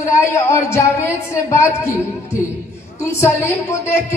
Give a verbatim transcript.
राय और जावेद से बात की थी, तुम सलीम को देख